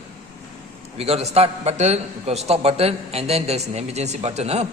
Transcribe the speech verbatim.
We got the start button, we got stop button, and then there's an emergency button. Huh?